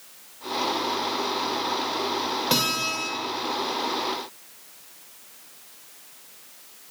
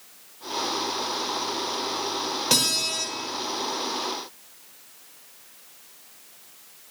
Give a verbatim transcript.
(no speech)